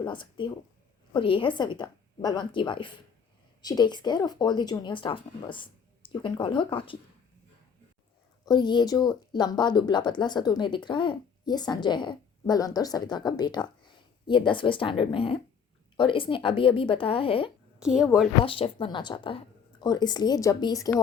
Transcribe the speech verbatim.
बुला सकती हो। और ये है सविता, बलवंत की wife. She takes care of all the junior staff members. You can call her काकी। और ये जो लंबा दुबला पतला सा तुम्हें दिख रहा है, ये संजय है, बलवंत और सविता का बेटा। ये दसवें स्टैंडर्ड में है और इसने अभी अभी बताया है कि ये वर्ल्ड क्लास शेफ़ बनना चाहता है और इसलिए जब भी इसके